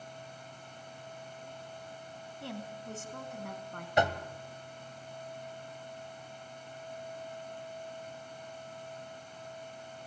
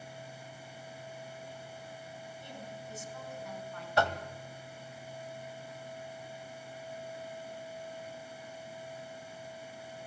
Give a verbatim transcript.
Yeah, we spoke about like